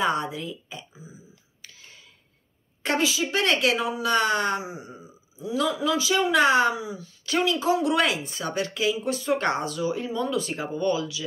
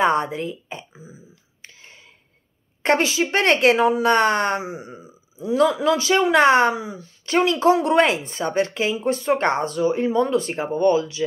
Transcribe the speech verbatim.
ladri. Eh, capisci bene che non, non, non c'è una, c'è un'incongruenza, perché in questo caso il mondo si capovolge.